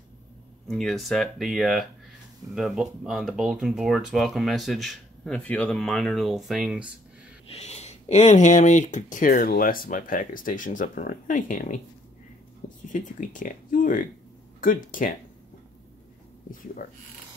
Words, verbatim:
You set the uh, the uh, the bulletin board's welcome message and a few other minor little things. And Hammy could care less if my packet station's up and running. Hi, Hammy. You're such a good cat. You are a good cat. Yes, you are.